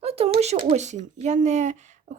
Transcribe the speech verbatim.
Ну, тому що осінь. Я не